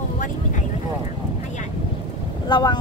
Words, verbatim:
ระวัง